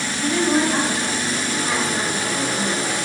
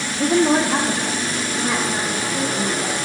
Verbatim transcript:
Even more topical, perhaps not